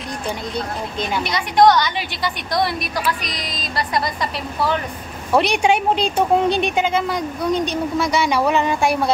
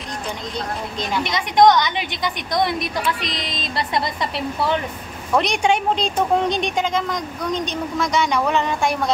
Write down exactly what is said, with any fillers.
Dito, nagiging okay naman. Hindi kasi to, allergy kasi to. Hindi to kasi basta-basta pimples. O di, try mo dito. Kung hindi talaga mag, kung hindi mo gumagana, wala na tayo mag